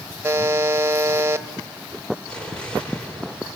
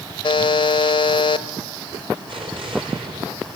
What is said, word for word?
(no speech)